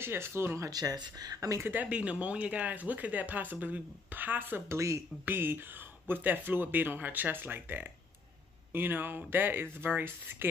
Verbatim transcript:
She has fluid on her chest. I mean, could that be pneumonia, guys? What could that possibly possibly be with that fluid being on her chest like that? You know, that is very scary.